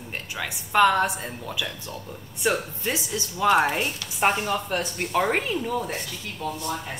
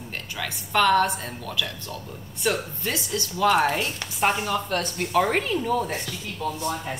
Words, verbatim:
that dries fast and water absorbent. So this is why, starting off first, we already know that Chicky Bon Bon has